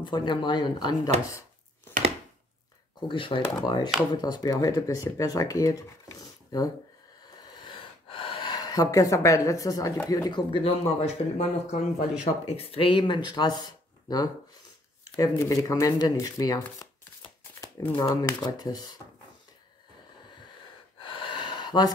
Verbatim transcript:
von der Marion Anders. Gucke ich heute mal. Ich hoffe, dass mir heute ein bisschen besser geht. Ja. Ich habe gestern mein letztes Antibiotikum genommen, aber ich bin immer noch krank, weil ich habe extremen Stress. Ne? Helfen die Medikamente nicht mehr. Im Namen Gottes.